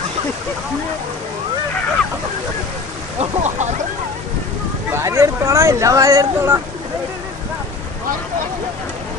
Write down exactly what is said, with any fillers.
ഭാര്യ എടുത്തോളാം ഇല്ല ഭാര്യ എടുത്തോളാം